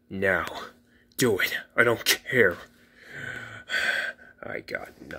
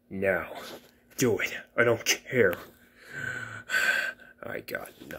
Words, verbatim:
Now, do it. I don't care. I got nothing.